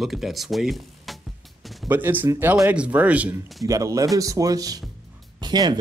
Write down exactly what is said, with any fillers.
Look at that suede. But it's an L X version. You got a leather swoosh, canvas.